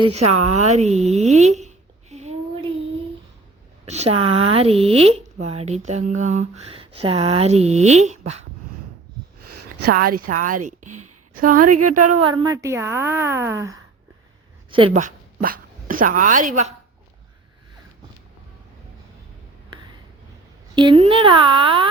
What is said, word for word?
sorry sorry వాడి Thangam sorry బా sorry sorry sorry கேட்டாலும் வரமாட்டியா சரி பா பா சாரி வா என்னடா